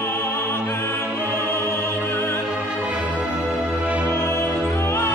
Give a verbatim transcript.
(no speech)